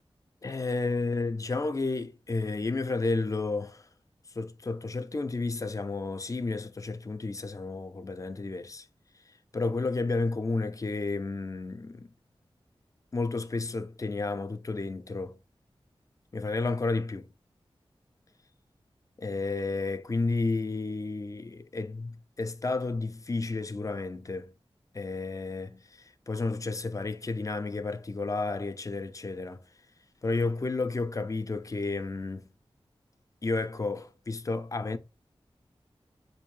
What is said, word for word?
Eh, diciamo che eh, io e mio fratello, so- sotto certi punti di vista siamo simili, sotto certi punti di vista siamo completamente diversi. Però quello che abbiamo in comune è che mh, molto spesso teniamo tutto dentro. Mio fratello ancora di più. Eh, quindi è, è stato difficile sicuramente. Eh, poi sono successe parecchie dinamiche particolari, eccetera, eccetera. Però io quello che ho capito è che mh, io, ecco, visto, ave-